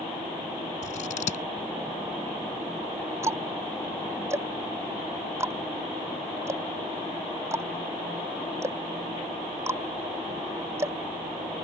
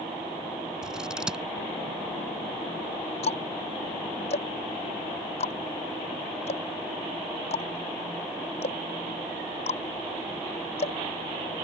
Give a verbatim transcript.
(no speech)